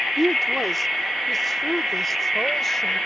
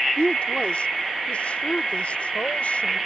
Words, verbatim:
It was. It's through this troll ship